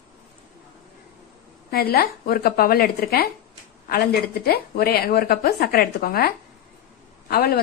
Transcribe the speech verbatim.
நான் இதுல ஒரு கப் அவல் எடுத்திருக்கேன். அளந்து எடுத்துட்டு ஒரே ஒரு கப்பு சர்க்கரை எடுத்துக்கோங்க. அவல்